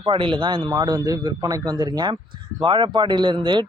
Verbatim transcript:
வாழப்பாடியில் தான் இந்த மாடு வந்து விற்பனைக்கு வந்துருங்க. வாழப்பாடியிலேருந்து